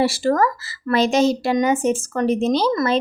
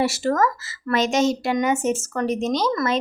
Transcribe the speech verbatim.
ಅಷ್ಟು ಮೈದಾ ಹಿಟ್ಟನ್ನು ಸೇರಿಸ್ಕೊಂಡಿದ್ದೀನಿ. ಮೈ